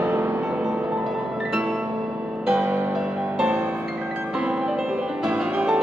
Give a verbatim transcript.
(no speech)